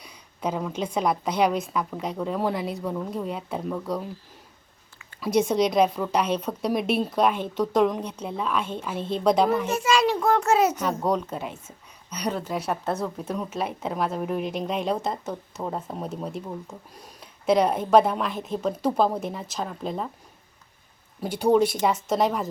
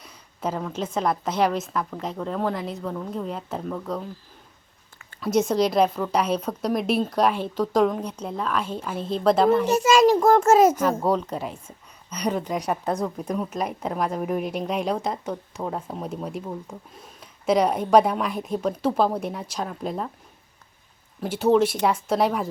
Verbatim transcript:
तर म्हटलं चला आता ह्यावेळेस ना आपण काय करूया मनानेच बनवून घेऊयात. तर मग जे सगळे ड्रायफ्रूट आहे, फक्त मी डिंक आहे तो तळून घेतलेला आहे आणि हे बदाम आहे गोल करायचं. हा गोल करायचं. रुद्रांश आत्ता झोपेतून उठलाय, तर माझा व्हिडिओ एडिटिंग राहिला होता तो थोडासा मध्ये मध्ये बोलतो. तर हे बदाम आहेत, हे पण तुपामध्ये ना छान आपल्याला म्हणजे थोडेसे जास्त नाही भाजून